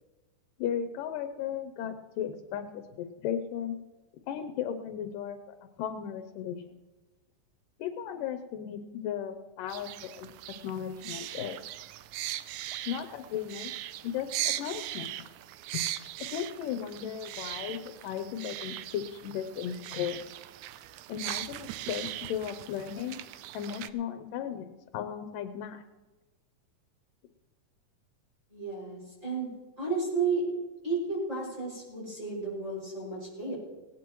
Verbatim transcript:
Your coworker got to express his frustration, and you opened the door for a calmer resolution. People underestimate the powerful acknowledgement is. Not agreement, just acknowledgement. It makes me wonder why society doesn't teach this in school. Imagine if kids grew up learning emotional intelligence alongside math. Yes, and honestly, E Q classes would save the world so much chaos.